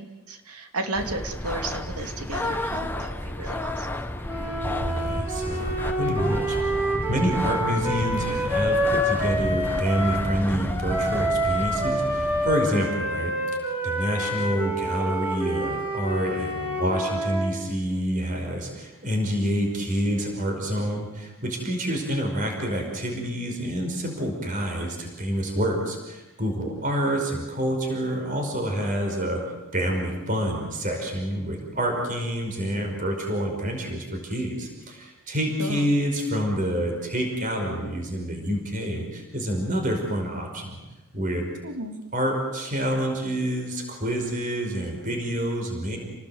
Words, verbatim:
I'd love to explore some of this together. I see. Pretty much. Many art museums have put together family-friendly virtual experiences. For example, right, the National Gallery of Art in Washington, D C has N G A Kids Art Zone, which features interactive activities and simple guides to famous works. Google Arts and Culture also has a family fun section with art games and virtual adventures for kids. Take Kids from the Take Galleries in the U K is another fun option with art challenges, quizzes, and videos made